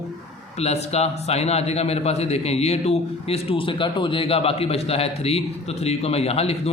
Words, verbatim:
Plus का sign आ जाएगा मेरे पास। ये देखें ये टू इस टू से कट हो जाएगा, बाकी बचता है थ्री, तो थ्री को मैं यहाँ लिख दूँ।